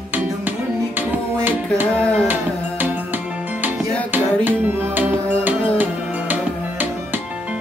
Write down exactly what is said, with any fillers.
In the morning ko ikaw, ya Karima.